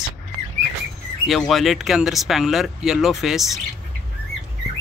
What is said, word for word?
ये वॉयलेट के अंदर स्पैंगलर येलो फेस।